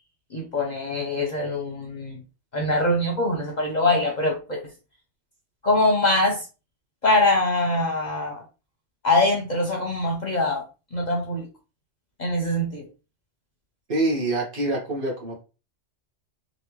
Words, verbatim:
y pone eso en, un, en una reunión, pues uno se pone y lo baila, pero pues como más para adentro, o sea, como más privado, no tan público, en ese sentido. Y aquí la cumbia como